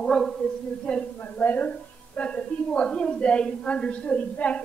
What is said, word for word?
wrote this New Testament letter, but the people of his day understood exactly